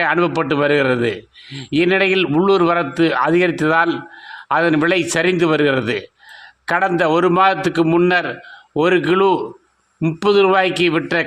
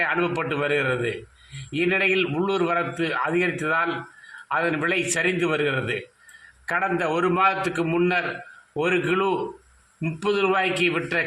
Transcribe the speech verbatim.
அனுப்பப்பட்டு வருகிறது. இந்நிலையில் உள்ளூர் வரத்து அதிகரித்ததால் அதன் விலை சரிந்து வருகிறது. கடந்த ஒரு மாதத்துக்கு முன்னர் ஒரு கிலோ முப்பது ரூபாய்க்கு விற்ற